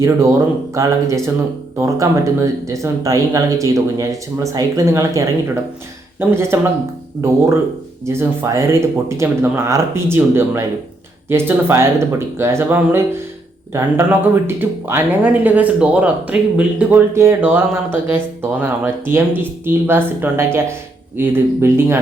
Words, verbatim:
ഈ ഒരു ഡോറും കാളെങ്കിൽ ജസ്റ്റ് ഒന്ന് തുറക്കാൻ പറ്റുന്നത് ജസ്റ്റ് ഒന്ന് ട്രൈയും കാളെങ്കിൽ ചെയ്ത് നോക്കും. ഞാൻ ജസ്റ്റ് നമ്മൾ സൈക്കിളിൽ നിങ്ങളൊക്കെ ഇറങ്ങിയിട്ടുണ്ട്. നമ്മൾ ജസ്റ്റ് നമ്മളെ ഡോറ് ജസ്റ്റ് ഒന്ന് ഫയർ ചെയ്ത് പൊട്ടിക്കാൻ പറ്റും. നമ്മൾ ആർ പി ജി ഉണ്ട് നമ്മളതിൽ, ജസ്റ്റ് ഒന്ന് ഫയർ ചെയ്ത് പൊട്ടിക്കുക. അപ്പോൾ നമ്മൾ രണ്ടെണ്ണമൊക്കെ വിട്ടിട്ട് അനങ്ങാനില്ല കേസ്. ഡോർ അത്രയ്ക്ക് ബിൽഡ് ക്വാളിറ്റിയായ ഡോറാണെന്നാണ് കേസ് തോന്നുന്നത്. നമ്മൾ T M G steel bass ഇട്ടുണ്ടാക്കിയ ഇത് ബിൽഡിംഗ് ആണ്.